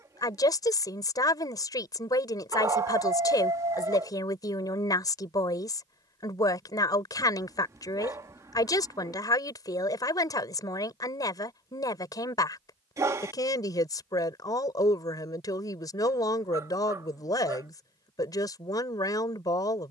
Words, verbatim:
I'd just as soon starve in the streets and wade in its icy puddles too, as live here with you and your nasty boys, and work in that old canning factory. I just wonder how you'd feel if I went out this morning and never, never came back. The candy had spread all over him until he was no longer a dog with legs, but just one round ball of